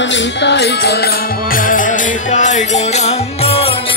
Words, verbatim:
Nitai Gaurang Nitai Gaurang